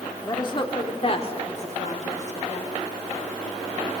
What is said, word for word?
Let us hope for the best.